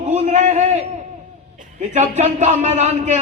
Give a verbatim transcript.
भूल रहे हैं कि जब जनता मैदान के